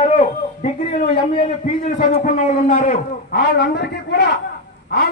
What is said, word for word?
డిగ్రీలు ఎంఏలు పీజీలు చదువుకున్న వాళ్ళు ఉన్నారు. వాళ్ళందరికీ కూడా